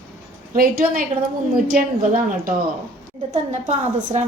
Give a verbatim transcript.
Rate വന്നേക്കണത് മുന്നൂറ്റി എൺപതാണ് കേട്ടോ. എൻ്റെ തന്നെ പാദസരം